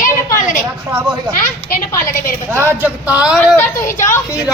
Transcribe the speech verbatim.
ਕਿਹਨੇ ਪਾਲਣੇ ਖਰਾਬ ਹੋਏਗਾ ਹੈ ਕਿਹਨੇ ਪਾਲਣੇ ਮੇਰੇ ਬੱਚੇ ਆ ਜਗਤਾਰ ਅੰਦਰ ਤੁਸੀਂ ਜਾਓ